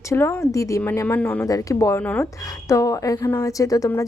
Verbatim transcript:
ছিল দিদি, মানে আমার ননদ আর কি, বড় ননদ। তো এখানে হচ্ছে তো তোমরা